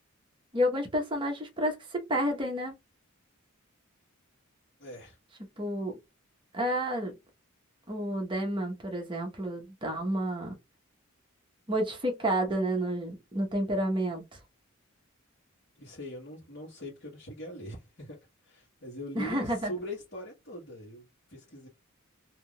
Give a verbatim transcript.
E alguns personagens parece que se perdem, né? É. Tipo, é, o Damon, por exemplo, dá uma modificada, né, no, no temperamento. Isso aí eu não, não sei porque eu não cheguei a ler. Mas eu li sobre a história toda. Eu pesquisei